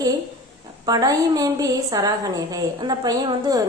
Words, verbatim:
படாயி में भी सराहने है அந்த பையன் வந்து